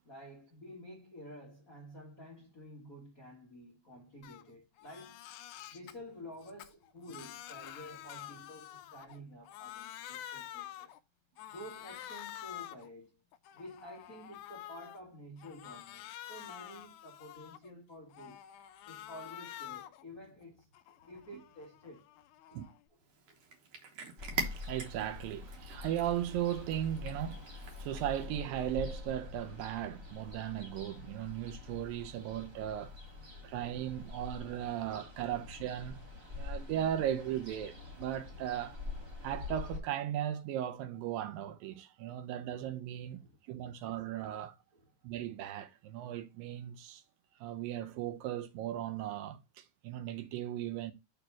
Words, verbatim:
Like we make errors, and sometimes doing good can be complicated. Like whistleblowers who risk career or people standing up against social pressure. Those actions show courage, which I think it's a part of natural governance. So knowing the potential for good is always there, even it's if it tested. Exactly. I also think, you know, society highlights that uh, bad more than a good. You know, news stories about uh, crime or uh, corruption, uh, they are everywhere. But uh, act of kindness, they often go unnoticed. You know, that doesn't mean humans are uh, very bad. You know, it means uh, we are focused more on, uh, you know, negative events